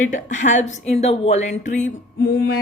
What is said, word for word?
It helps in the voluntary movement.